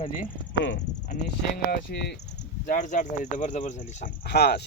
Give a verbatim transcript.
झाली आणि शेंग अशी जाड जाड झाली, जबर जबर झाली शेंग. हा